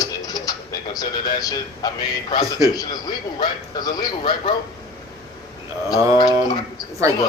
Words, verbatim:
They, they, they consider that shit. I mean, prostitution is legal, right? It's illegal, right, bro? Um, it's like a,